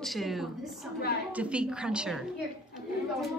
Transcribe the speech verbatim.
to defeat Cruncher.